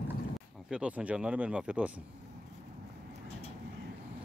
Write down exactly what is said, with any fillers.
Afiyet olsun canlarım benim, afiyet olsun.